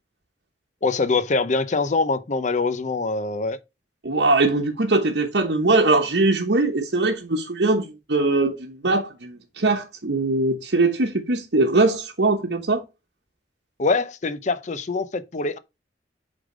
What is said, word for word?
Oh, ça doit faire bien quinze ans maintenant, malheureusement. euh, ouais. Ouah, et donc du coup, toi, t'étais fan de moi. Alors j'y ai joué, et c'est vrai que je me souviens d'une euh, d'une map, d'une carte où tirer dessus, je sais plus, c'était Rust, je crois, un truc comme ça. Ouais, c'était une carte souvent faite pour les